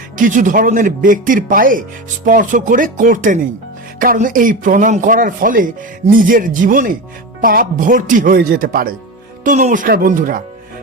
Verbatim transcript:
কিছু ধরনের ব্যক্তির পায়ে স্পর্শ করে করতে নেই, কারণ এই প্রণাম করার ফলে নিজের জীবনে পাপ ভর্তি হয়ে যেতে পারে। তো নমস্কার বন্ধুরা,